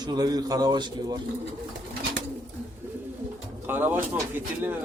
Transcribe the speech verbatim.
Şurada bir karabaş gibi var. Karabaş mı? Fitilli mi?